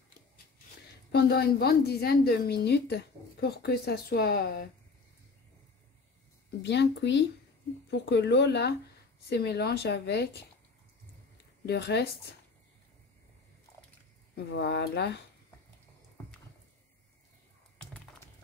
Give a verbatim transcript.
pendant une bonne dizaine de minutes pour que ça soit bien cuit, pour que l'eau là se mélange avec le reste. Voilà.